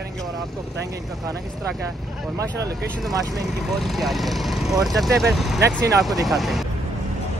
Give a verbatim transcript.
करेंगे और आपको बताएंगे इनका खाना किस तरह का है। और माशाल्लाह लोकेशन तो माशाल्लाह इनकी बहुत ही प्यारी है। और चलते हैं फिर नेक्स्ट सीन आपको दिखाते हैं।